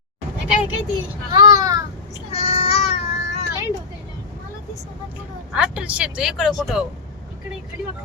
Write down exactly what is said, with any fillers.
काय काय ती अठराशे इकडे कुठं इकडे खाली